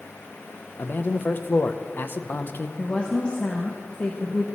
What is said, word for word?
Abandon the first floor. Acid bombs came. There was no sound, save the